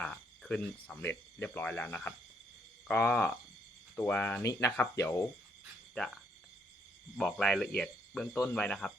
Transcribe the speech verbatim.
อ่าขึ้นสำเร็จเรียบร้อยแล้วนะครับก็ตัวนี้นะครับเดี๋ยวจะบอกรายละเอียดเบื้องต้นไว้นะครับ